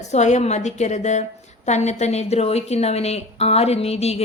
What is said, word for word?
സ്വയം മതിക്കരുത്. തന്നെ തന്നെ ദ്രോഹിക്കുന്നവനെ ആര് നീതീകരിക്കും?